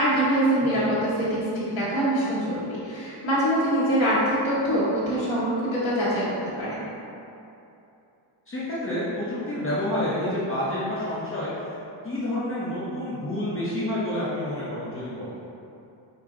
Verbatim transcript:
আর ডিভাইসের নিরাপত্তা সেটিংস ঠিক রাখা ভীষণ জরুরি। মাঝে মাঝে নিজের আর্থিক তথ্য কোথায় সংরক্ষিততা যাচাই করতে পারেন। সেক্ষেত্রে প্রযুক্তির ব্যবহারে এই যে বাজেট বা সঞ্চয়, কি ধরনের নতুন ভুল বেশি হয় বলে আপনি মনে করেন যদি বলতেন?